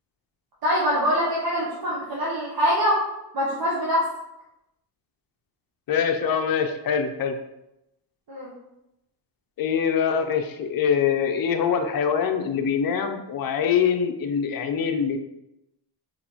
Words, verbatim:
طيب انا بقول لك ايه، حاجه بتشوفها من خلال الحاجه ما تشوفهاش بنفسك. ماشي، اه ماشي، حلو حلو. مم. ايه بقى، ماشي، ايه إيه هو الحيوان اللي بينام وعين اللي عينيه اللي